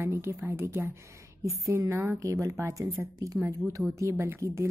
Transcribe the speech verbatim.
खाने के फायदे क्या हैं? इससे न केवल पाचन शक्ति मजबूत होती है बल्कि दिल